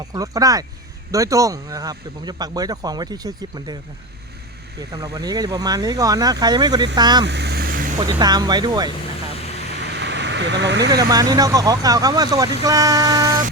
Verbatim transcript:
ของรถก็ได้โดยตรงนะครับเดี๋ยวผมจะปักเบอร์เจ้าของไว้ที่ชื่อคลิปเหมือนเดิมนะโอเคสำหรับวันนี้ก็จะประมาณนี้ก่อนนะใครยังไม่กดติดตามกดติดตามไว้ด้วยนะครับโอเคสำหรับวันนี้ก็จะประมาณนี้เนาะก็ขอกล่าวคำว่าสวัสดีครับ